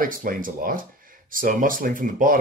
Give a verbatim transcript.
explains a lot. So muscling from the bottom